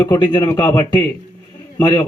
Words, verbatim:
కొట్టించడం కాబట్టి మరి